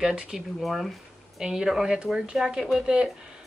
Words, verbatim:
good to keep you warm, and you don't really have to wear a jacket with it.